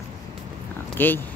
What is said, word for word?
Okay.